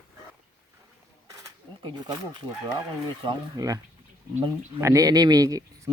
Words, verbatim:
ก็อยู่กับลูกสูบแล้วมันมีสองมันอันนี้อันนี้มี